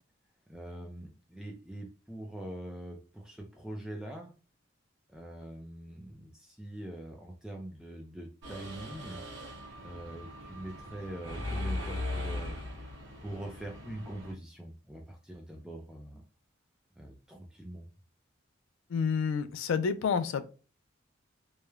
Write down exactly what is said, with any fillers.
Hem et et pour, heu, pour ce projet-là, hem, si, heu, en termes de de timing, heu, tu mettrais, heu, combien de temps pour, heu, pour refaire une composition? On va partir d'abord, heu heu, tranquillement. Mmh, ça dépend, ça